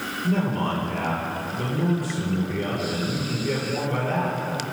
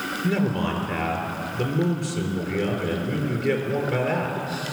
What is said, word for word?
Never mind, Dad. The monsoon will be over and we can get one right out.